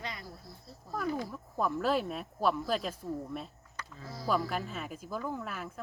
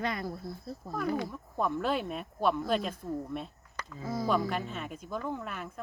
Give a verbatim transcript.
ร่างบ่คือความว่าลูกมันขวมเลยแหมขวมเพื่อจะสู่แหมขวมกันหาก็สิบ่ลงราง